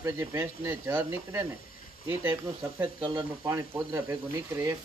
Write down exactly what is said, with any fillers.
આપણે જે ભેંસને જર નીકળે ને એ ટાઈપનું સફેદ કલરનું પાણી પોદરા ભેગું નીકળે.